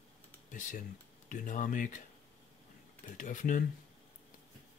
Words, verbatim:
Bisschen Dynamik, Bild öffnen